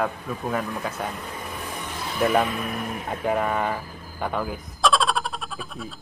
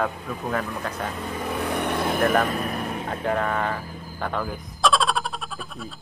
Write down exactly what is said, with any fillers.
Perhubungan Pamekasan dalam acara tak tahu guys. Jadi